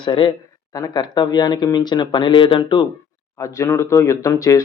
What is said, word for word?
సరే తన కర్తవ్యానికి మించిన పని లేదంటూ అర్జునుడితో యుద్ధం చేస్తూ